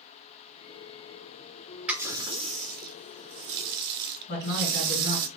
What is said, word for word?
But now it does not.